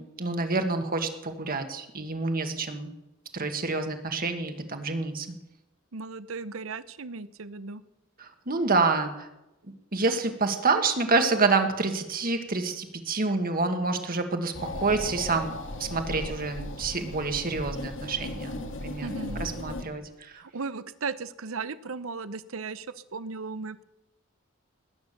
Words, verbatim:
ну, наверно, он хочет погулять, и ему незачем строить серьезные отношения или там жениться. Молодой и горячий имеете в виду? Ну да, если постарше, мне кажется, годам к тридцати, к тридцати пяти у него он может уже подуспокоиться и сам смотреть уже се более серьезные отношения, например, Мгм. рассматривать. Ой, вы, кстати, сказали про молодость, а я еще вспомнила, у моей